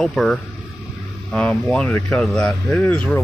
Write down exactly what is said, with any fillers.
helper um, wanted to cut that. It is real